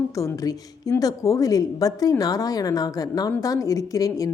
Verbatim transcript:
தோன்றி இந்த கோவிலில் பத்ரி நாராயணனாக நான் தான் இருக்கிறேன் என்று